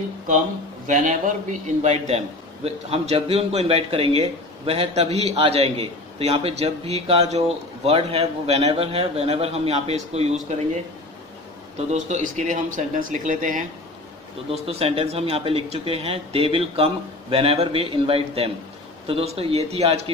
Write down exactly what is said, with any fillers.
come whenever we invite them, हम जब भी उनको इन्वाइट करेंगे वह तभी आ जाएंगे। तो यहाँ पे जब भी का जो वर्ड है वो whenever है, whenever हम यहाँ पे इसको यूज करेंगे। तो दोस्तों इसके लिए हम सेंटेंस लिख लेते हैं। तो दोस्तों सेंटेंस हम यहाँ पे लिख चुके हैं, they will come whenever we invite them। तो दोस्तों ये थी आज की